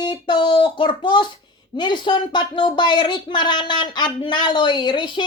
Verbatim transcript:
Tito Corpus, Nilson Patnubay, Rick Maranan, Adnaloy, Rishi